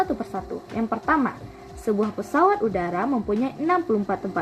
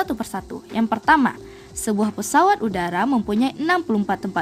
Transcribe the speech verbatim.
satu persatu. Yang pertama, sebuah pesawat udara mempunyai enam puluh empat tempat